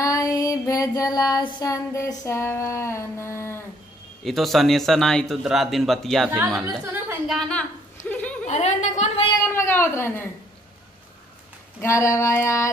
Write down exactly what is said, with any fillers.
भेजला संदेशवाना। ये तो सनेसा ना, ये तो रात दिन बतिया थे मान ले। सुनो फन गाना। अरे ना कौन भैया गाना गावत रहना? घर आया